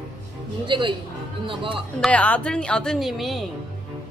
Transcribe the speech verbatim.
문제가 있, 있나 봐. 근데 아들, 아드님이